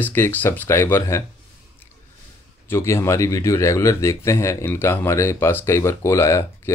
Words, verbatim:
इसके एक सब्सक्राइबर हैं जो कि हमारी वीडियो रेगुलर देखते हैं। इनका हमारे पास कई बार कॉल आया कि